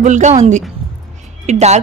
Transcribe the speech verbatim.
బుల్గా ఉంది. ఈ డార్క్